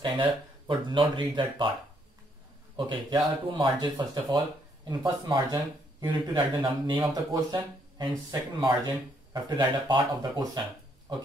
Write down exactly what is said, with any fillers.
scanner would not read that part. Okay, there are two margins. First of all, in first margin you need to write the name of the question, and second margin you have to write a part of the question.